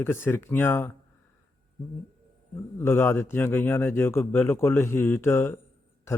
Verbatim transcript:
ਇੱਕ ਸਿਰਕੀਆਂ ਲਗਾ ਦਿੱਤੀਆਂ ਗਈਆਂ ਨੇ ਜੋ ਕਿ ਬਿਲਕੁਲ ਹੀਟ